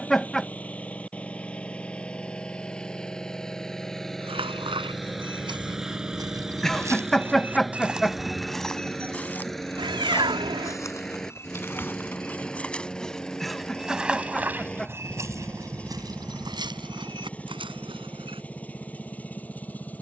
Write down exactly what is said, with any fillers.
(no speech)